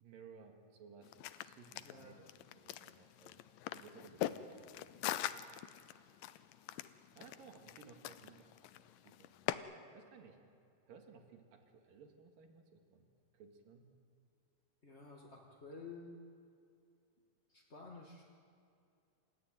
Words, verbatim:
mirror, sowas. Ah doch, es geht noch viel. Weiß gar nicht. Hörst du noch viel Aktuelles noch, sag ich mal, so von Künstlern? Ja, so aktuell Spanisch.